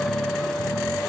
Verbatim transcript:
(no speech)